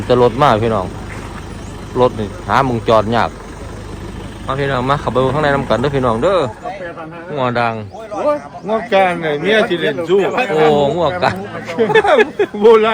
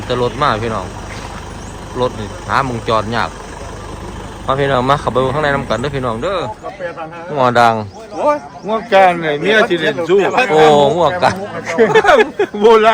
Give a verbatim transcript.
จะรถมากพี่น้องรถนี่หามุงจอดยากมาพี่น้องมาขับไปข้างในน้ำกันเด้อพี่น้องเด้องัวดังงัวกลางเนี่ยเมียจีเล่นสู้โอ้งัวกลางโบราณ